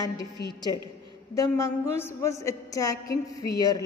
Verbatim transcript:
and defeated. The mongoose was attacking fearlessly.